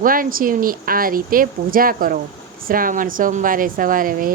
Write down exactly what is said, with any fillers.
ભગવાન શિવની આ રીતે પૂજા કરો. શ્રાવણ સોમવારે સવારે વહેલા